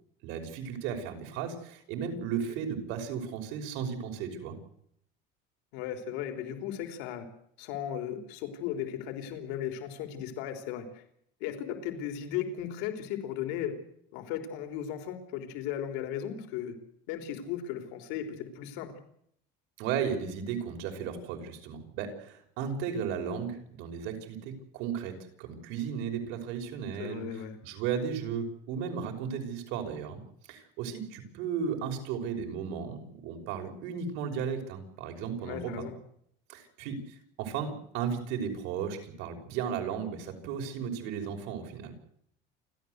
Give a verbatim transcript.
La difficulté à faire des phrases et même le fait de passer au français sans y penser, tu vois? Ouais, c'est vrai, mais du coup, c'est que ça sent, heu, surtout avec les traditions ou même les chansons qui disparaissent, c'est vrai. Et est-ce que tu as peut-être des idées concrètes, tu sais, pour donner, heu, en fait, envie aux enfants, tu vois, d'utiliser la langue à la maison? Parce que même s'ils trouvent que le français est peut-être plus simple. Ouais, il y a des idées qui ont déjà fait leurs preuves, justement. Ben, intègre la langue dans des activités concrètes, comme cuisiner des plats C'est traditionnels, vrai, ouais. jouer à des jeux, ou même raconter des histoires d'ailleurs, hein. Aussi, tu peux instaurer des moments où on parle uniquement le dialecte, hein, par exemple pendant Ouais, le tu repas. raison. Puis, enfin, inviter des proches qui parlent bien la langue, ben, ça peut aussi motiver les enfants au final.